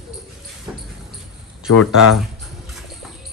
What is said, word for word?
छोटा